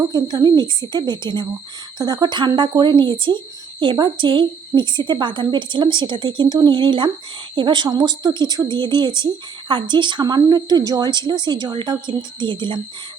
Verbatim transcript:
কিন্তু আমি মিক্সিতে বেটে নেব। তো দেখো ঠান্ডা করে নিয়েছি। এবার যেই মিক্সিতে বাদাম বেটেছিলাম সেটাতে কিন্তু নিয়ে নিলাম। এবার সমস্ত কিছু দিয়ে দিয়েছি, আর যে সামান্য একটু জল ছিল সেই জলটাও কিন্তু দিয়ে দিলাম।